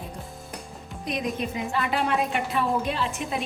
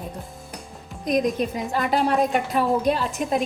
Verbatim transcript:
तो ये देखिए फ्रेंड्स, आटा हमारा इकट्ठा हो गया अच्छे तरीके